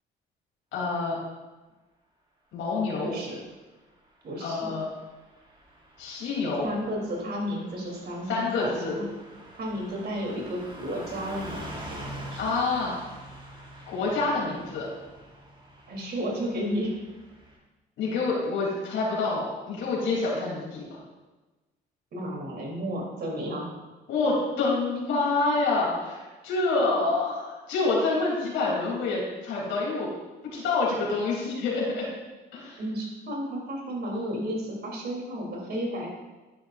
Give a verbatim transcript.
呃，牦牛，是，不是，呃，犀牛，三个字，它名字是三个三个字，字它名字带有一个国家的名字。啊，国家的名字，还是我做给你？你给我，我猜不到，你给我揭晓一下谜底吧。马来貘怎么样？我的妈呀，这这我再问几百轮我也猜不到，因为我不知道这个东西。你去看看，它还蛮有意思。它身上有个黑白